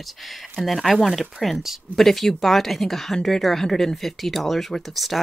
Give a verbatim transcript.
And then I wanted to print. But if you bought, I think, a hundred or a hundred and fifty dollars worth of stuff,